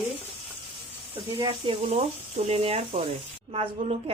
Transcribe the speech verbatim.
তো ফিরে আসছি এগুলো তুলে নেওয়ার পরে মাছগুলোকে